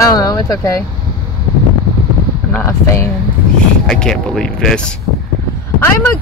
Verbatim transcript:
I don't know, it's okay. I'm not a fan. I can't believe this. I'm a